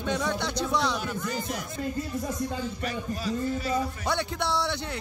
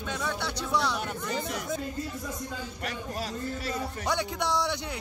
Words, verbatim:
O menor tá ativado. Bem-vindos à cidade de Carapicuíba. Olha que da hora, gente.